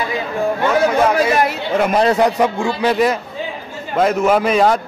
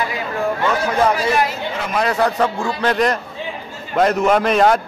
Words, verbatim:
बहुत मजा आ गई और हमारे साथ सब ग्रुप में थे भाई। दुआ में याद